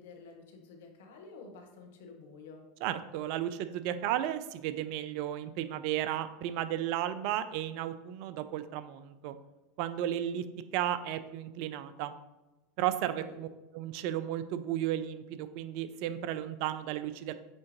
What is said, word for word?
Vedere la luce zodiacale o basta un cielo buio? Certo, la luce zodiacale si vede meglio in primavera, prima dell'alba e in autunno dopo il tramonto, quando l'ellittica è più inclinata. Però serve comunque un cielo molto buio e limpido, quindi sempre lontano dalle luci del